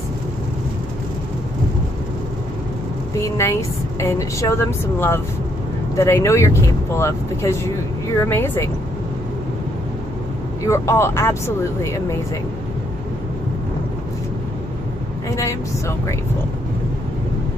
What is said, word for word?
Be nice and show them some love that I know you're capable of, because you, you're amazing. You are all absolutely amazing. And I am so grateful.